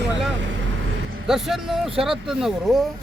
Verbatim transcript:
Darshan ಶರತ್ನವರು